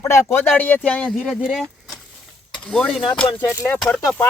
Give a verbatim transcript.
આપણે કોદાળીએથી અહીંયા ધીરે ધીરે ગોળી નાખવાનું છે એટલે ફરતો